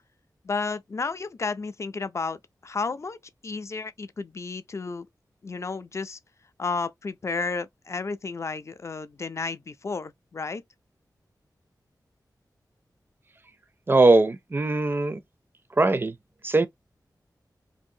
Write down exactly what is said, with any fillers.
But now you've got me thinking about how much easier it could be to, you know, just uh, prepare everything like uh, the night before, right? Oh, mm, right. Same